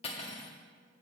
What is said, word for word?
(no speech)